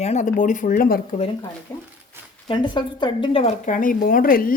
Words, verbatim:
ആണ്. അത് ബോഡി ഫുള്ളും വർക്ക് വരും. കാണിക്കാം. രണ്ട് സ്ഥലത്ത് ത്രെഡിൻ്റെ വർക്കാണ്. ഈ ബോർഡർ